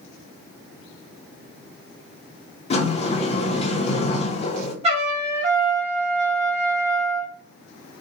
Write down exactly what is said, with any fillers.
(no speech)